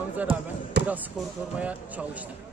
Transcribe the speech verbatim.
rağmen biraz skor korumaya çalıştık.